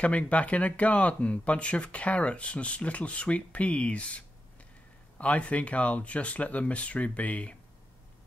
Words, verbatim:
coming back in a garden, bunch of carrots and little sweet peas. I think I'll just let the mystery be.